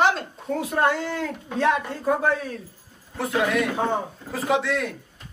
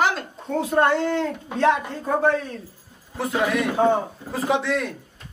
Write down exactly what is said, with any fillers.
खुश रही, बियाह ठीक हो गई। खुश रही, हाँ। खुश कर दी।